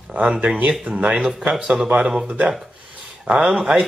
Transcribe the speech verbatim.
underneath, and nine of cups on the bottom of the deck. Um, I